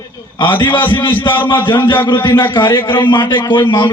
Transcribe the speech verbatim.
આદિવાસી વિસ્તારમાં જનજાગૃતિના કાર્યક્રમ માટે કોઈ મામલા